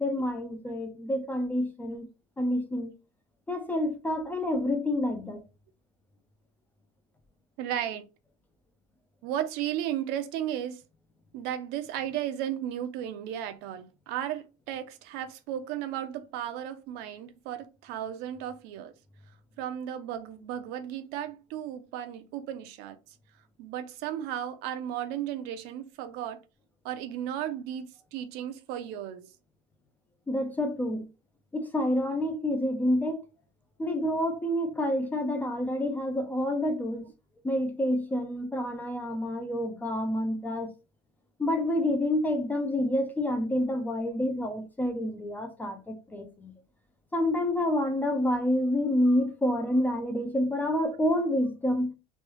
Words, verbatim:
their mindset, their condition, conditioning, their self-talk, and everything like that. Right. What's really interesting is that this idea isn't new to India at all. Our texts have spoken about the power of mind for thousands of years, from the Bhag- Bhagavad Gita to Upan- Upanishads. But somehow our modern generation forgot or ignored these teachings for years. That's so true. It's ironic, isn't it? We grow up in a culture that already has all the tools meditation, pranayama, yoga, mantras, but we didn't take them seriously until the world is outside India started praising it. Sometimes I wonder why we need foreign validation for our own wisdom.